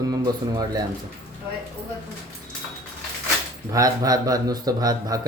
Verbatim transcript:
मग बसून वाढलंय आमचं भात भात भात नुसतं भात भाकर